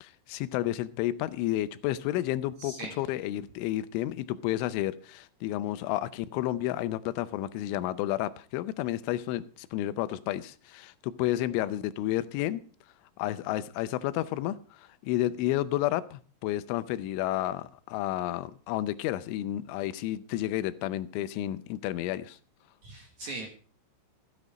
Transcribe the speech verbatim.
Sí, tal vez el PayPal. Y de hecho, pues estuve leyendo un poco Sí, sobre Air- Airtem y tú puedes hacer, digamos, a- aquí en Colombia hay una plataforma que se llama Dollar App. Creo que también está dispone- disponible para otros países. Tú puedes enviar desde tu Airtem a, es- a es- a esa plataforma y de, y de Dollar App puedes transferir a, a, a donde quieras. Y ahí sí te llega directamente sin intermediarios. sí.